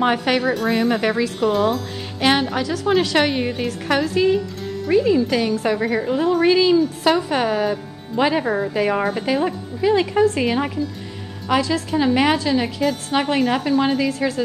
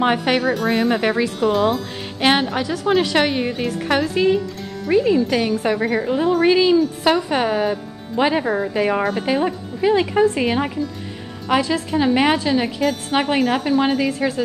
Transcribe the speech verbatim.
My favorite room of every school, and I just want to show you these cozy reading things over here, a little reading sofa, whatever they are, but they look really cozy, and I can I just can imagine a kid snuggling up in one of these. Here's a